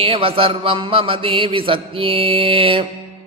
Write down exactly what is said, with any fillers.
एव सर्वं मम देवि सत्ये।